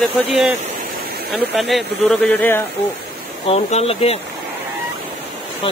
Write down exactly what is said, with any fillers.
देखो जी इनू पहले बजुर्ग जोड़े आ ऑन कर लगे।